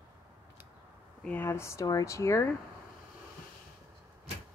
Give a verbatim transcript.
We have storage here.